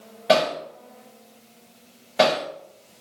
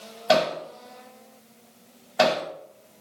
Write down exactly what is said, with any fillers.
(no speech)